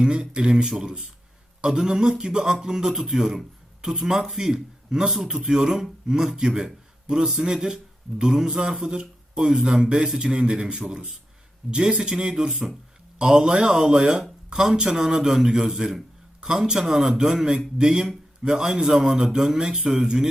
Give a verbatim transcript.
elemiş oluruz. Adını mıh gibi aklımda tutuyorum. Tutmak fiil. Nasıl tutuyorum? Mıh gibi. Burası nedir? Durum zarfıdır. O yüzden B seçeneğini de elemiş oluruz. C seçeneği dursun. Ağlaya ağlaya kan çanağına döndü gözlerim. Kan çanağına dönmek deyim ve aynı zamanda dönmek sözcüğünü